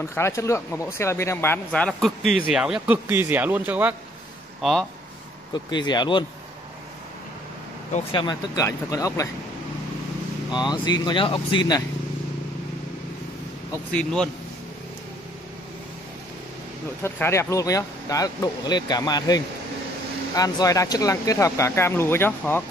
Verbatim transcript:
còn khá là chất lượng. Một mẫu xe là bên em bán giá là cực kỳ rẻ nhé, cực kỳ rẻ luôn cho các bác. Đó, cực kỳ rẻ luôn. Các bác xem này, tất cả những phần con ốc này. Đó, zin có nhá, ốc zin này. Ốc zin luôn. Nội thất khá đẹp luôn các nhá. Đã độ lên cả màn hình. Android đa chức năng kết hợp cả cam lùi nhá. Đó.